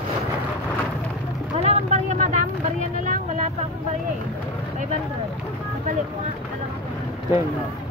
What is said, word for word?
Wala akong barya, madam. Barya na lang. Wala pa akong barya eh. five hundred. Nakalit nga. Alam mo. ten.